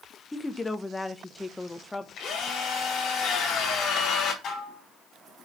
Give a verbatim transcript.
You could get over that if you take a little trouble.